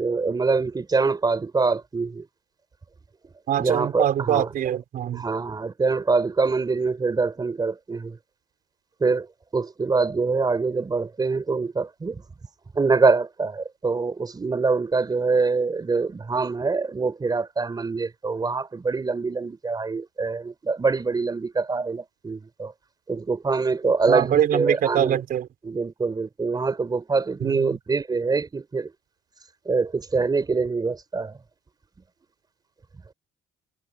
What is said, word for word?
मतलब इनकी चरण पादुका आती है हाँ जहाँ चरण पर। पादुका हाँ आती है हाँ। हाँ हाँ, चरण पादुका मंदिर में फिर दर्शन करते हैं। फिर उसके बाद जो है आगे जब बढ़ते हैं तो उनका फिर नगर आता है, तो उस मतलब उनका जो है जो धाम है वो फिर आता है मंदिर, तो वहाँ पे बड़ी लंबी लंबी चढ़ाई अ, मतलब बड़ी बड़ी लंबी कतारें लगती हैं, तो उस गुफा में तो हाँ अलग ही बड़ी जो लंबी है कतार आनंद। लगते हैं। बिल्कुल बिल्कुल, वहाँ तो गुफा तो इतनी वो दिव्य है कि फिर अ, कुछ कहने के लिए नहीं बचता है।